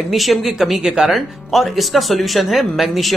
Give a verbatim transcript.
magnesium की कमी के कारण और इसका सॉल्यूशन है मैग्नीशियम